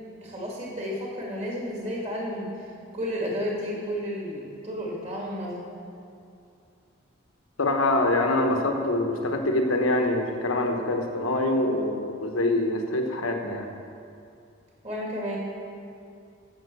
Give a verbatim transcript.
خلاص يبدأ يفكر انه لازم ازاي يتعلم كل الادوات دي وكل الطرق للتعامل معاها. صراحة يعني أنا انبسطت واستفدت جدا يعني في الكلام عن الذكاء الاصطناعي و- وإزاي نستفيد في حياتنا يعني. وانا كمان.